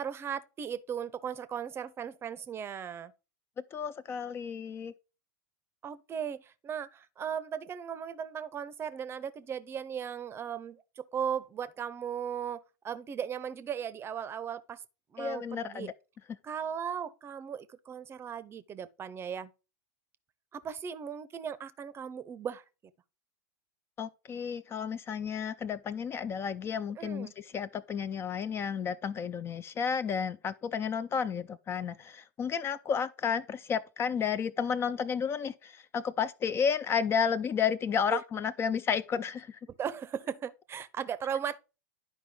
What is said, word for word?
Taruh hati itu untuk konser-konser fans-fansnya. Betul sekali. Oke. Nah, mmm, tadi kan ngomongin tentang konser dan ada kejadian yang, mmm, cukup buat kamu, mmm, tidak nyaman juga ya di awal-awal pas Iya mau bener pergi. ada. Kalau kamu ikut konser lagi ke depannya ya, apa sih mungkin yang akan kamu ubah gitu? Oke, kalau misalnya ke depannya nih ada lagi ya mungkin Mhm. musisi atau penyanyi lain yang datang ke Indonesia dan aku pengen nonton gitu kan. Nah, mungkin aku akan persiapkan dari temen nontonnya dulu nih. Aku pastiin ada lebih dari tiga orang temen aku yang bisa ikut. Betul. Agak traumat